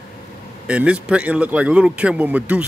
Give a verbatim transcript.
And this painting looked like Little Kim with Medusa.